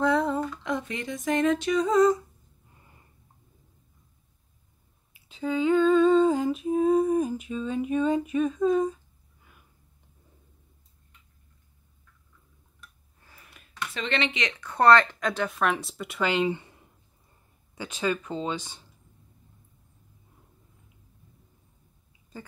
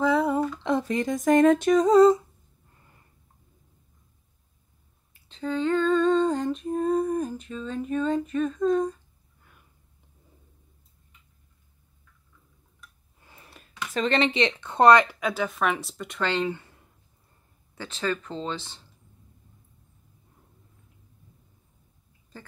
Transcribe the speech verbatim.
Well, auf Wiedersehen, adieu. To you and you and you and you and you. So we're going to get quite a difference between the two paws.